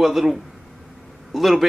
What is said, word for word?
a little, a little bit.